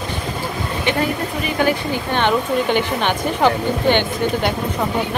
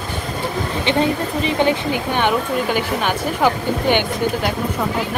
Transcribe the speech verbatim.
এখানে কিন্তু চুড়ির কালেকশন, এখানে আরও চুড়ির কালেকশন আছে, সব কিন্তু এক ভিডিওতে দেখানো সম্ভব না।